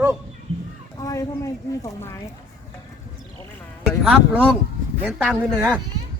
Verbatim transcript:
ลุงอะไรทำไมมีสองไม้ครับลุงเน้นตั้งขึ้นเลยนะ